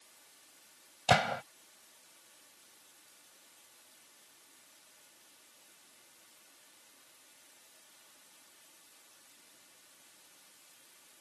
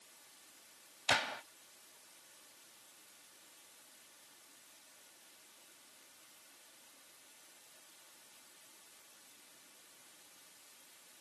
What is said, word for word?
(no speech)